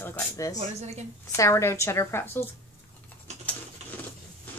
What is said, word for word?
They look like this. What is it again? Sourdough cheddar pretzels.